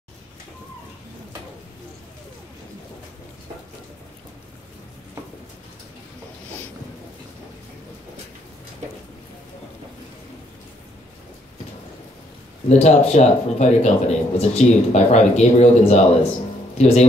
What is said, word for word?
The top shot from Fighter Company was achieved by Private Gabriel Gonzalez. He was able